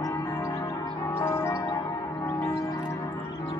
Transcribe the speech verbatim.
(no speech)